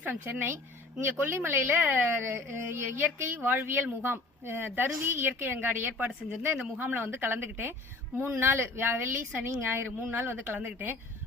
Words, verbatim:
from Chennai. இங்கே கொல்லிமலையில் இயற்கை வாழ்வியல் முகாம் தருவி இயற்கை அங்காடி ஏற்பாடு செஞ்சிருந்தேன். இந்த முகாமில் வந்து கலந்துக்கிட்டேன். மூணு நாள் வெள்ளி சனி ஞாயிறு மூணு நாள் வந்து கலந்துக்கிட்டேன்.